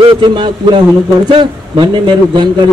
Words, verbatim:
चाहिँ कुरा हुनुपर्छ भन्ने मेरो जानकारी